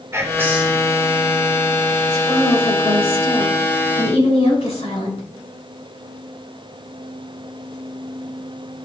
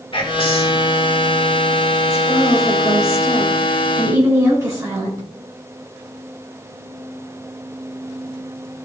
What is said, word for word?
X. Squirrels are closed still, and even the oak is silent.